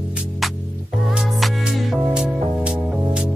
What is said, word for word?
(no speech)